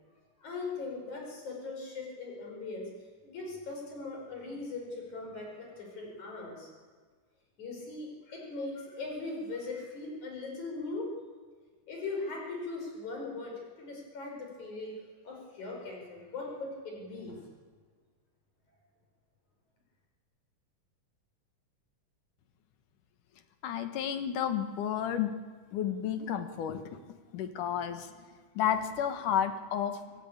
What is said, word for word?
I think that subtle shift in ambience gives customer a reason to come back at different hours. You see, it makes every visit feel a little new. If you had to choose one word to describe the feeling of your cafe, what would it be? I think the word would be comfort because that's the heart of